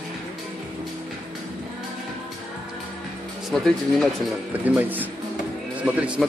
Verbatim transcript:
Смотрите внимательно, поднимайтесь. Смотрите, смотрите.